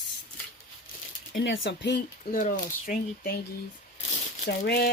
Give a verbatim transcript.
And then some pink little stringy thingies. Some red